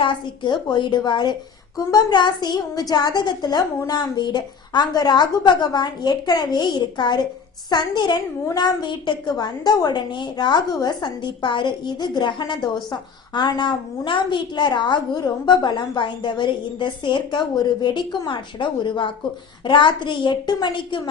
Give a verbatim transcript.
ராசிக்கு போயிடுவாரு. கும்பம் ராசி உங்க ஜாதகத்துல மூணாம் வீடு. அங்க ராகு பகவான் ஏற்கனவே இருக்காரு. சந்திரன் மூணாம் வீட்டுக்கு வந்த உடனே ராகுவை சந்திப்பாரு. இது கிரகண தோஷம். ஆனா மூணாம் வீட்டுல ராகு ரொம்ப பலம் வாய்ந்தவர். இந்த சேர்க்கை ஒரு வெடிக்கும் ஆற்றலை உருவாக்கும். ராத்திரி எட்டு மணிக்கு